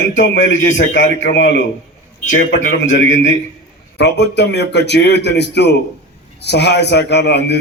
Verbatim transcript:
ఎంతో మేలు చేసే కార్యక్రమాలు చేపట్టడం జరిగింది. ప్రభుత్వం యొక్క చేయూతనిస్తూ సహాయ సహకారాలు అంది